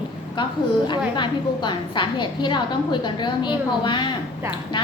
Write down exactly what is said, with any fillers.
ก็คืออธิบายพี่ปูก่อนสาเหตุที่เราต้องคุยกันเรื่องนี้เพราะว่า